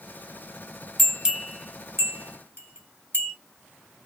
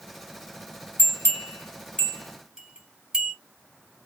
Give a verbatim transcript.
(no speech)